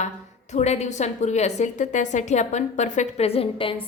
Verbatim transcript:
थोड्या दिवसांपूर्वी असेल तर त्यासाठी आपण परफेक्ट प्रेझेंट टेन्स